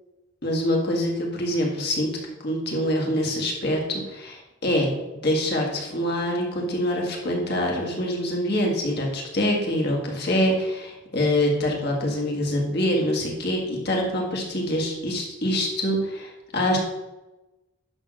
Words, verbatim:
Mas uma coisa que eu, por exemplo, sinto que cometi um erro nesse aspecto é deixar de fumar e continuar a frequentar os mesmos ambientes, ir à discoteca, ir ao café, uh, estar lá com as amigas a beber, não sei o quê, e estar a tomar pastilhas. Isto, isto acho